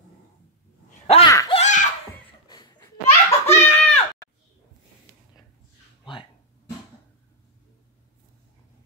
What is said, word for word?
Ah!